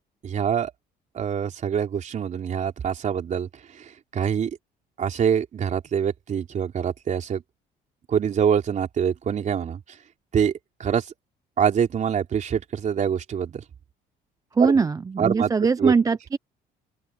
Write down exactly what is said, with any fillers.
ह्या अ, सगळ्या गोष्टींमधून, ह्या त्रासाबद्दल काही असे घरातले व्यक्ती किंवा घरातले असं कोणी जवळचं नातेवाईक, कोणी काय म्हणा, ते खरंच आजही तुम्हाला ॲप्रिशिएट करतात त्या गोष्टीबद्दल. हो फार ना, फार म्हणजे सगळेच महत्त्वाची गोष्ट म्हणतात, आहे. की